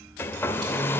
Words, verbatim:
(no speech)